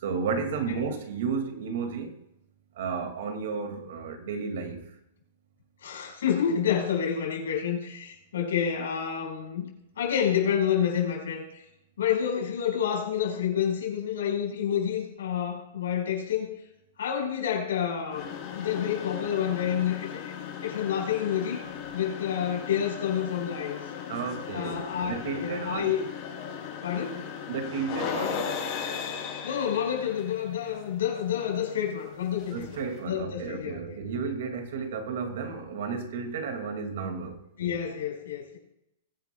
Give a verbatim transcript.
So, what is the most used emoji uh, on your uh, daily life? That's a very funny question. Okay, um, again, depends on the message, my friend. But if you if you were to ask me the frequency with which I use emojis uh, while texting, I would be that uh, that very popular one wherein it, it's a laughing emoji with uh, tears coming from the eyes. Okay. Uh, I The yeah teacher, I pardon. the teacher, No, no, not the the the the, the, the straight one, not the the crooked one. straight one. The the Okay, straight, okay, yeah. okay. You will get actually couple of them. One is tilted and one is normal. Yes, yes, yes.